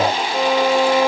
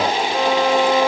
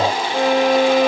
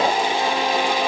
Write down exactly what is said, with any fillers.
(no speech)